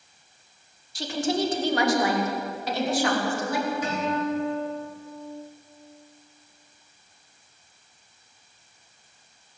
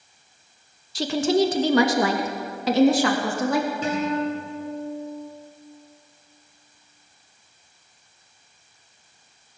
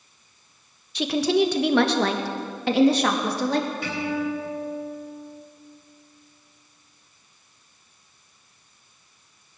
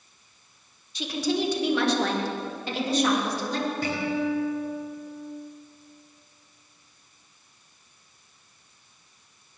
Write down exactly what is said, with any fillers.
She continued to be much liked, and in the shop was delighted with her.